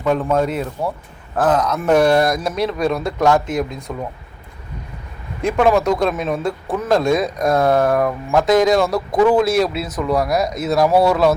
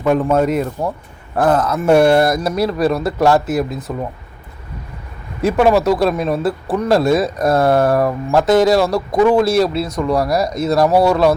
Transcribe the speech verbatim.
பல் மாதிரியே இருக்கும். அந்த இந்த மீன் பேர் வந்து கிளாத்தி அப்படின்னு சொல்லுவோம். இப்போ நம்ம தூக்குற மீன் வந்து குன்னல், மற்ற ஏரியாவில் வந்து குருவுளி அப்படின்னு சொல்லுவாங்க. இது நம்ம ஊரில் வந்து